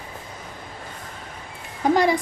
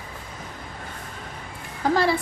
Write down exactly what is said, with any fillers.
हमारा